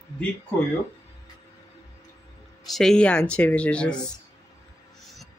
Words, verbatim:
dip koyup şeyi yan çeviririz. Evet.